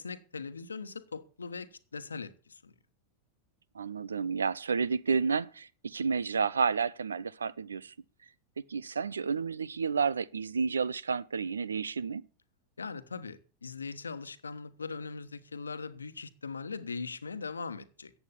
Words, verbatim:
esnek televizyon ise toplu ve kitlesel etki sunuyor. Anladım. Ya söylediklerinden iki mecra hala temelde farklı diyorsun. Peki sence önümüzdeki yıllarda izleyici alışkanlıkları yine değişir mi? Yani tabii izleyici alışkanlıkları önümüzdeki yıllarda büyük ihtimalle değişmeye devam edecek.